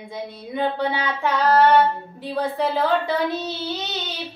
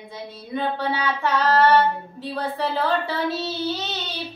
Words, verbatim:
अंजनी नृपनाथा दिवस लोटनी